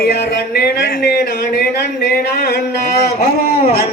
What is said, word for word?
நன்னே நன்னே நானே நன்னே நான்